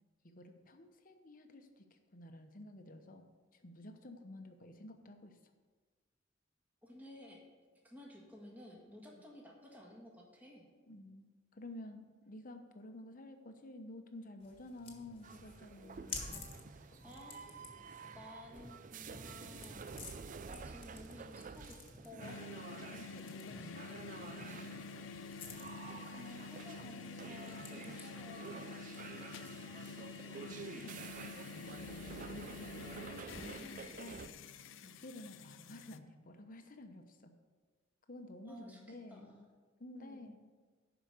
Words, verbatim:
이거를 평생 해야 될 수도 있겠구나라는 생각이 들어서 지금 무작정 그만둘까 이 생각도 하고 있어. 근데 그만둘 거면은 무작정이 나쁘지 않은 것 같아. 음, 그러면 네가 버려먹고 살릴 거지? 너 돈 잘 벌잖아. 그거 있잖아. 아, 나는 그냥 사고 싶어. 이제는 말하면 안 돼. 뭐라고 할 사람이 없어. 그건 너무 아, 좋은데. 좋겠다. 근데